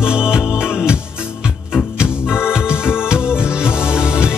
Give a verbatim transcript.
(no speech)